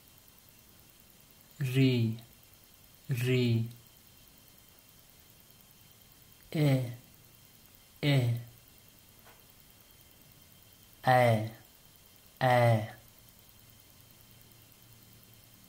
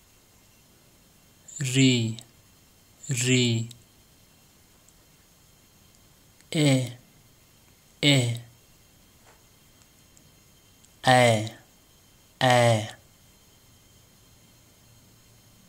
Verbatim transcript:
ری ری ا ا ا ا